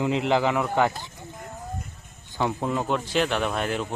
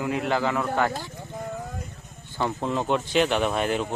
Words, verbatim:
Unit লাগানোর কাজ সম্পূর্ণ করছে দাদা ভাইদের উপর।